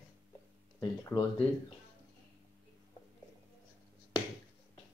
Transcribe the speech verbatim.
Let's close this.